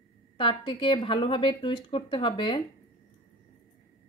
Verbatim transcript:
তারটিকে ভালোভাবে টুইস্ট করতে হবে।